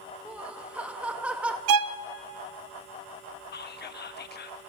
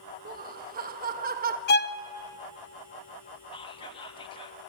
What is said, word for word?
Menggala ikan.